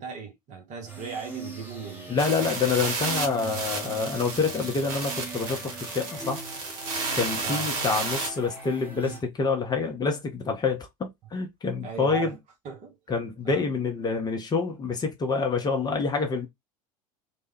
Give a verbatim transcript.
دهنتها إيه؟ دهنتها spray عادي بتجيبه من لا لا لا ده انا دهنتها. انا قلت لك قبل كده ان انا كنت بشطف في الشقه صح؟ كان في بتاع نص بستله بلاستيك كده ولا حاجه، بلاستيك بتاع الحيطه كان أيوه فايض، كان باقي من ال- من الشغل، مسكته بقى ما شاء الله اي حاجه في ال-